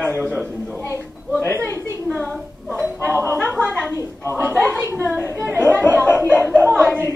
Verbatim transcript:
非常优秀的星座。哎，我最近呢，哦，我要夸奖你，我最近呢跟人家聊天，哇，人家